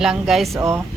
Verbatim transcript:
lang guys, oh.